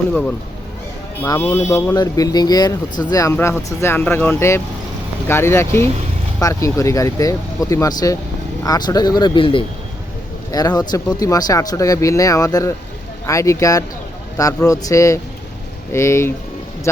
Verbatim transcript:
ভবন মামনি ভবনের বিল্ডিং এর হচ্ছে যে আমরা হচ্ছে যে আন্ডারগ্রাউন্ডে গাড়ি রাখি, পার্কিং করি গাড়িতে। প্রতি মাসে আটশো টাকা করে বিল দেয়। এরা হচ্ছে প্রতি মাসে আটশো টাকা বিল নেয়। আমাদের আইডি কার্ড, তারপর হচ্ছে এই